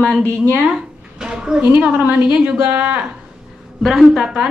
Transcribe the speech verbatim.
Mandinya, bagus. Ini kamar mandinya juga berantakan.